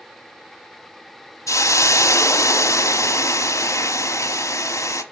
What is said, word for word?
(no speech)